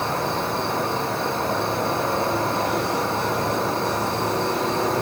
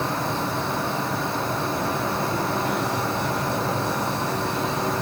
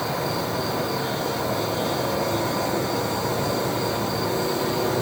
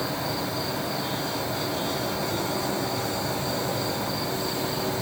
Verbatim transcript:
(no speech)